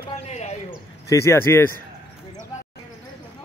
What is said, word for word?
Sí, sí, así es.